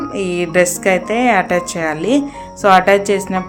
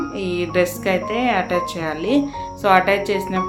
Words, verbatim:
ఈ డ్రెస్కి అయితే అటాచ్ చేయాలి. సో అటాచ్ చేసిన